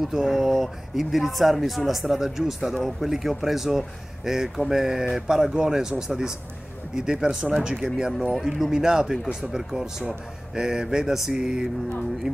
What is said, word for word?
potuto indirizzarmi sulla strada giusta. Quelli che ho preso eh, come paragone sono stati dei personaggi che mi hanno illuminato in questo percorso, eh, vedasi mh, in